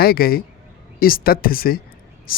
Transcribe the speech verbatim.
गए इस तथ्य से